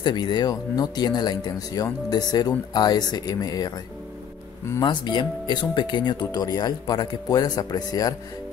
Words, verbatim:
Este video no tiene la intención de ser un A S M R, más bien es un pequeño tutorial para que puedas apreciar